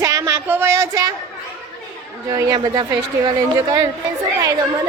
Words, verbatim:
ચા માખો વયો ચા જો અહીંયા બધા ફેસ્ટિવલ એન્જોય કરે શું ફાયદો મને